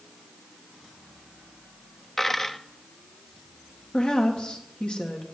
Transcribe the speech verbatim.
"Perhaps," he said.